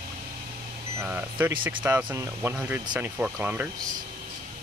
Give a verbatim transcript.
uh, thirty-six thousand one hundred seventy-four kilometers.